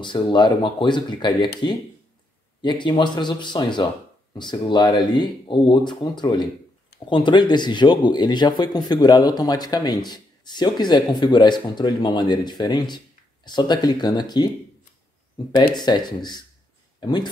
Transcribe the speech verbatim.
O celular é uma coisa, eu clicaria aqui e aqui mostra as opções, ó. Um celular ali ou outro controle. O controle desse jogo ele já foi configurado automaticamente. Se eu quiser configurar esse controle de uma maneira diferente, é só estar clicando aqui em Pet Settings. É muito